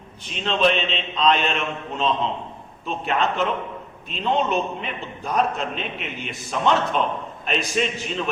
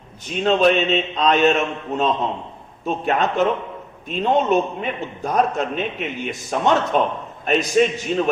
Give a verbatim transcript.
जीनवयने आयरम पुनः, तो क्या करो, तीनों लोक में उद्धार करने के लिए समर्थ ऐसे जिन